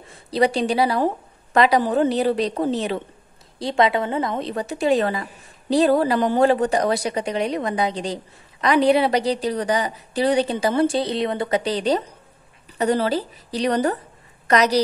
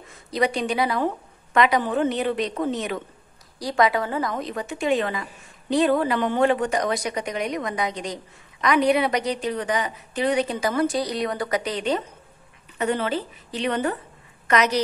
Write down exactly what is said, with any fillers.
ಇವತ್ತಿನ ದಿನ ನಾವು ಪಾಠ ಮೂರು ನೀರು ಬೇಕು ನೀರು ಈ ಪಾಠವನ್ನು ನಾವು ಇವತ್ತು ತಿಳಿಯೋಣ. ನೀರು ನಮ್ಮ ಮೂಲಭೂತ ಅವಶ್ಯಕತೆಗಳಲ್ಲಿ ಒಂದಾಗಿದೆ. ಆ ನೀರಿನ ಬಗ್ಗೆ ತಿಳಿಯುವುದ ತಿಳಿಯುವುದಕ್ಕಿಂತ ಮುಂಚೆ ಇಲ್ಲಿ ಒಂದು ಕತೆ ಇದೆ. ಅದು ನೋಡಿ, ಇಲ್ಲಿ ಒಂದು ಕಾಗೆ